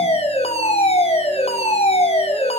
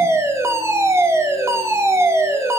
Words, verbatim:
(no speech)